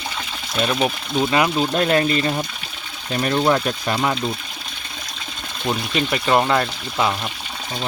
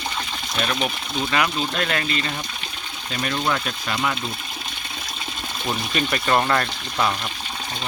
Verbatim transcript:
แต่ระบบดูดน้ำดูดได้แรงดีนะครับแต่ไม่รู้ว่าจะสามารถดูดฝุ่นขึ้นไปกรองได้หรือเปล่าครับ